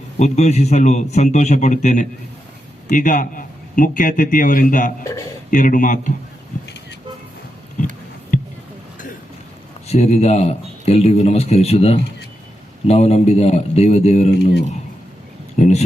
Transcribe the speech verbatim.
ಉದ್ಘೋಷಿಸಲು ಸಂತೋಷ ಪಡುತ್ತೇನೆ. ಈಗ ಮುಖ್ಯ ಅತಿಥಿಯವರಿಂದ ಎರಡು ಮಾತು. ಸೇರಿದ ಎಲ್ರಿಗೂ ನಮಸ್ಕರಿಸುವುದ. ನಾವು ನಂಬಿದ ದೈವ ದೇವರನ್ನು ನೆನೆಸ